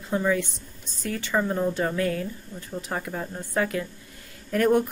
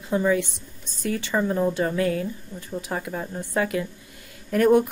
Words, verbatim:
polymerase C terminal domain, which we'll talk about in a second, and it will